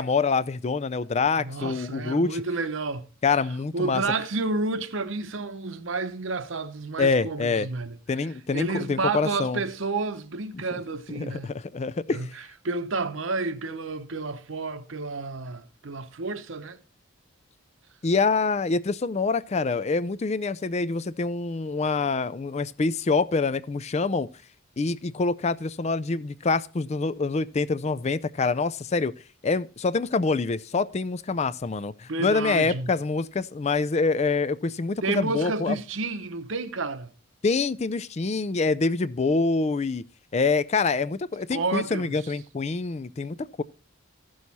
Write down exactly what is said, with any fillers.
Gamora lá, a Verdona, né? O Drax, Nossa, o, o é Groot. Muito legal. Cara, muito o massa. O Drax e o Groot, pra mim, são os mais engraçados, os mais é, cômicos, é. velho. Tem nem, tem nem Eles tem matam comparação. as pessoas brincando, assim, né? Pelo tamanho, pela, pela, for, pela, pela força, né? E a, e a trilha sonora, cara, é muito genial essa ideia de você ter um, uma, uma space opera, né, como chamam, e, e colocar a trilha sonora de, de clássicos dos anos oitenta, dos noventa, cara. Nossa, sério, é, só tem música boa ali, velho. Só tem música massa, mano. Verdade. Não é da minha época as músicas, mas é, é, eu conheci muita tem coisa boa. Tem músicas do Sting, não tem, cara? Tem, tem do Sting, é David Bowie, é, cara, é muita coisa. Tem Queen, se eu não me engano, também Queen, tem muita coisa.